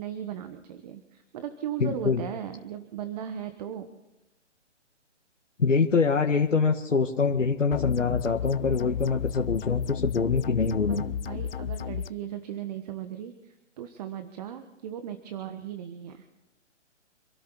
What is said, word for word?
नहीं बनानी चाहिए। मतलब क्यों जरूरत बिल्कुल। है जब बंदा है तो। यही तो यार, यही तो मैं सोचता हूँ, यही तो मैं समझाना चाहता हूँ, पर वही तो मैं तेरे से पूछ रहा हूँ कि उसे बोलूँ कि नहीं बोलूँ। भाई अगर लड़की ये सब चीजें नहीं समझ रही तो समझ जा कि वो मैच्योर ही नहीं है।